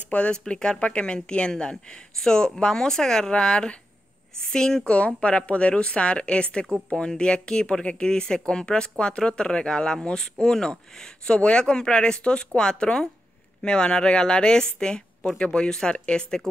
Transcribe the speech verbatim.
puedo explicar para que me entiendan. So, vamos a agarrar cinco para poder usar este cupón de aquí, porque aquí dice compras cuatro, te regalamos uno. So, voy a comprar estos cuatro, me van a regalar este, porque voy a usar este cupón.